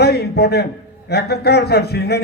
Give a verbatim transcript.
important একটা culture ছিল